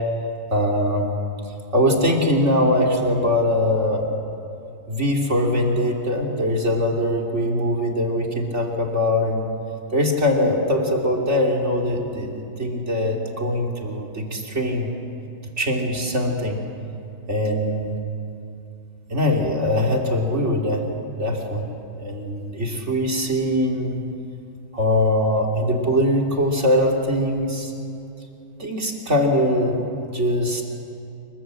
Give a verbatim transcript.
Um, I was thinking now actually about uh, V for Vendetta. There is another great movie that we can talk about, and there's kind of talks about that. You know, the, the, the thing that going to the extreme to change something, and and I, I had to agree with that definitely. And if we see uh, in the political side of things, things kind of just